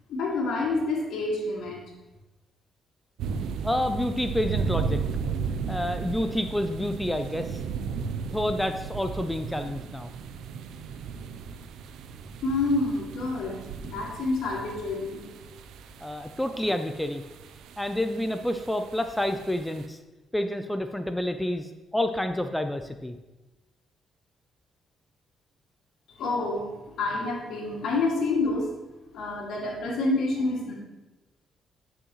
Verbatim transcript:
But why is this age limit? Uh, beauty pageant logic. Uh, youth equals beauty, I guess. Though that's also being challenged now. Hmm, good. That seems arbitrary. Uh, totally arbitrary. And there's been a push for plus size pageants, pageants for different abilities, all kinds of diversity. Oh, I have been, I have seen those. Uh, the representation is